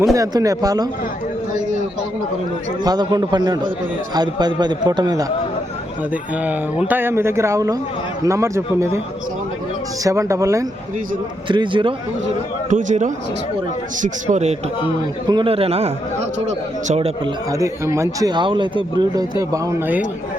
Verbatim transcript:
ముందు ఎంత ఉన్నాయి పాలు? పదకొండు పన్నెండు అది పది పది పూట మీద అది ఉంటాయా మీ దగ్గర ఆవులు? నంబర్ చెప్పు మీది. Seven double nine three zero two zero six four eight పుంగనూరేనా? Chowdapalli. అది మంచి ఆవులు అయితే బ్రీడ్ అయితే బాగున్నాయి.